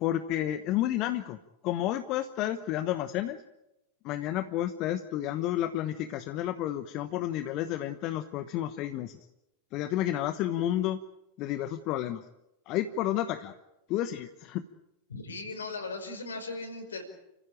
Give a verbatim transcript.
porque es muy dinámico. Como hoy puedo estar estudiando almacenes, mañana puedo estar estudiando la planificación de la producción por los niveles de venta en los próximos seis meses. Entonces ya te imaginarás el mundo de diversos problemas. Ahí por dónde atacar. Tú decides. Sí, no, la verdad sí se me hace bien interesante.